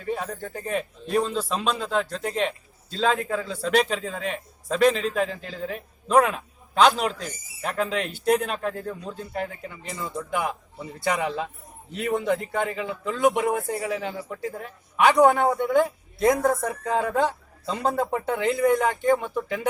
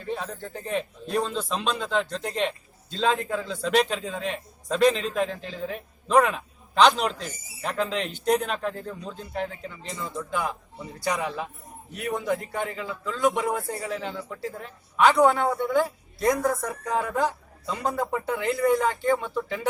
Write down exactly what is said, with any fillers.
ಅದರ ಜೊತೆಗೆ ಈ ಒಂದು ಸಂಬಂಧದ ಜೊತೆಗೆ ಜಿಲ್ಲಾಧಿಕಾರಿಗಳ ಸಭೆ ಕರೆದಿದ್ದಾರೆ, ಸಭೆ ನಡೀತಾ ಇದೆ ಅಂತ ಹೇಳಿದರೆ ನೋಡೋಣ, ಕಾದ್ ನೋಡ್ತೀವಿ. ಯಾಕಂದ್ರೆ ಇಷ್ಟೇ ದಿನ ಕಾದಿದ್ದೀವಿ, ಮೂರ್ ದಿನ ಕಾಯ್ದಕ್ಕೆ ನಮ್ಗೇನು ದೊಡ್ಡ ಒಂದು ವಿಚಾರ ಅಲ್ಲ. ಈ ಒಂದು ಅಧಿಕಾರಿಗಳ ಟೊಳ್ಳು ಭರವಸೆಗಳೇನಾದ್ರು ಕೊಟ್ಟಿದ್ದಾರೆ, ಆಗುವ ಅನಾಹುತಗಳೇ ಕೇಂದ್ರ ಸರ್ಕಾರದ ಸಂಬಂಧಪಟ್ಟ ರೈಲ್ವೆ ಇಲಾಖೆ ಮತ್ತು ಟೆಂಡರ್